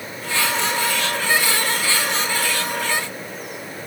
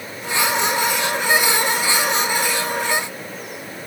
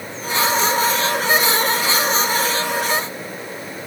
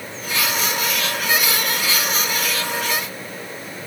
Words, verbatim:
(no speech)